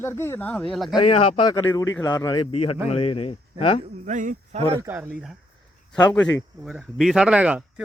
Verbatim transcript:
ਲੱਗੀ ਨਾ ਹੋਵੇ ਲੱਗਾ ਨਹੀਂ ਆਪਾਂ ਤਾਂ ਕਰੀ ਰੂੜੀ ਖਿਲਾਰਨ ਵਾਲੇ ਵੀਹ ਹੱਟਣ ਵਾਲੇ ਨੇ ਹੈ ਨਹੀਂ ਸਾਰਾ ਕਰ ਲਈਦਾ ਸਭ ਕੁਝ ਹੀ ਵੀਹ ਸੱਟ ਲੈਗਾ